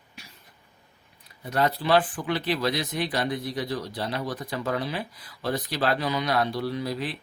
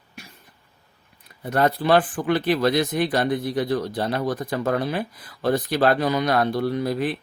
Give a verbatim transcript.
राजकुमार शुक्ल की वजह से ही गांधी जी का जो जाना हुआ था चंपारण में, और इसके बाद में उन्होंने आंदोलन में भी